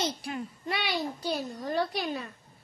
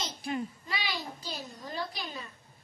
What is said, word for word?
eight, nine, ten, হলো কেনা?